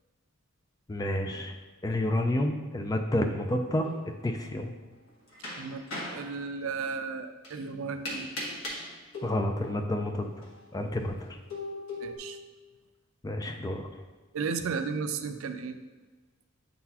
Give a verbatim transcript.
ماشي، اليورانيوم، المادة المضادة، التكسيوم. ال اليورانيوم. غلط، المادة المضادة أنتي باتر. ماشي. ماشي دورك. الاسم القديم للصين كان إيه؟